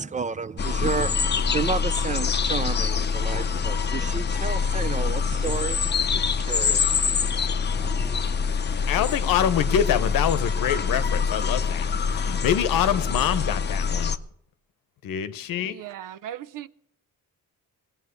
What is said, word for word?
Autumn, because your, your mother sounds charming and delightful. Did she tell Saint Olaf's story? I don't think Autumn would get that, but that was a great reference. I love that. Maybe Autumn's mom got that one. Did she? Yeah, maybe she...